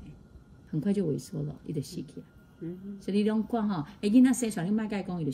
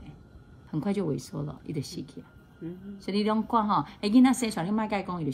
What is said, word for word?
很快就萎缩了，伊就死去了。嗯，所以你拢看吼，哎，囡仔生出来，你莫甲伊讲伊就